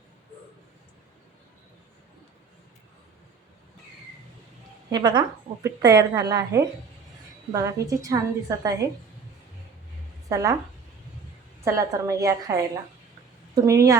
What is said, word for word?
हे बघा उपीट तयार झालं आहे. बघा किती छान दिसत आहे. चला चला तर मग या खायला. तुम्ही